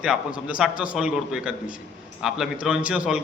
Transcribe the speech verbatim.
ते आपण समजा साठचा सॉल्व्ह करतो एकाच दिवशी, आपला मित्र ऐंशीचा सॉल्व्ह